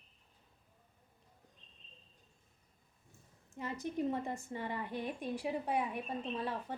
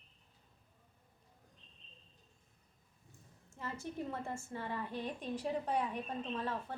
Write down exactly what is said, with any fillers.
याची किंमत असणार आहे तीनशे रुपये आहे, पण तुम्हाला ऑफर